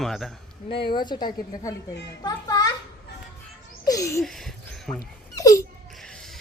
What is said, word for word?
आता नाही वाच टाकीतलं खाली करी पप्पा